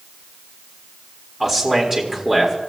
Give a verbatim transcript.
a slanting cliff.